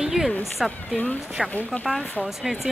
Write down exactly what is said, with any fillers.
完十點九嗰班火車之